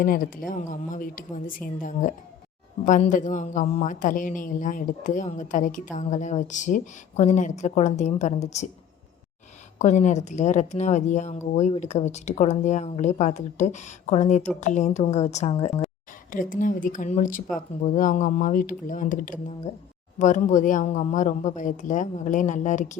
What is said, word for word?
நேரத்தில் அவங்க அம்மா வீட்டுக்கு வந்து சேர்ந்தாங்க. வந்ததும் அவங்க அம்மா தலையணையெல்லாம் எடுத்து அவங்க தலைக்கு தாங்கலை வச்சு கொஞ்ச நேரத்தில் குழந்தையும் பிறந்துச்சு. கொஞ்ச நேரத்தில் ரத்னாவதியை அவங்க ஓய்வு எடுக்க வச்சுட்டு குழந்தைய அவங்களே பார்த்துக்கிட்டு குழந்தைய தொட்டிலையும் தூங்க வச்சாங்க. ரத்னாவதி கண்முழிச்சு பார்க்கும்போது அவங்க அம்மா வீட்டுக்குள்ளே வந்துக்கிட்டு இருந்தாங்க. வரும்போதே அவங்க அம்மா ரொம்ப பயத்தில், மகளே நல்லா இருக்கி